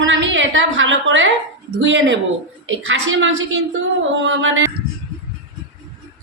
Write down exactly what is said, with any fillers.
এখন আমি এটা ভালো করে ধুয়ে নেব। এই খাসির মাংস কিন্তু মানে